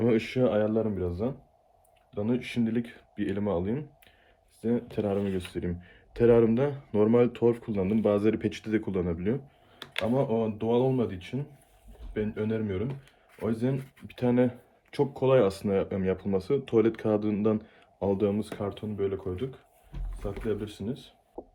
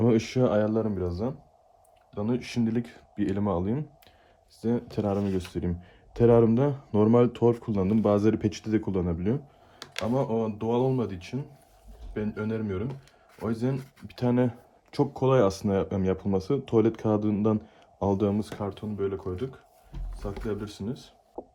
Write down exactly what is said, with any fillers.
Ama ışığı ayarlarım birazdan. Onu şimdilik bir elime alayım. Size terarımı göstereyim. Terarımda normal torf kullandım. Bazıları peçete de kullanabiliyor. Ama o doğal olmadığı için ben önermiyorum. O yüzden bir tane çok kolay aslında yapılması. Tuvalet kağıdından aldığımız kartonu böyle koyduk. Saklayabilirsiniz.